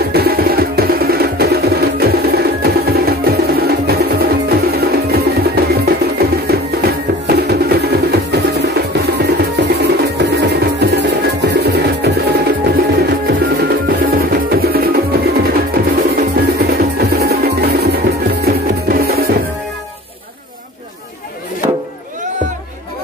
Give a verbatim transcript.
(no speech)